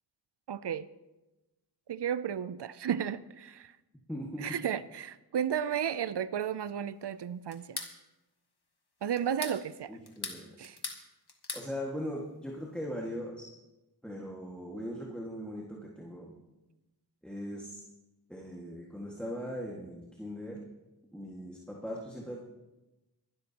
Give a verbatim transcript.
Ok, te quiero preguntar. Cuéntame el recuerdo más bonito de tu infancia. O sea, en base a lo que sea. Híjole. O sea, bueno, yo creo que hay varios, pero, güey, un recuerdo muy bonito que tengo es eh, cuando estaba en el kinder, mis papás, pues siempre,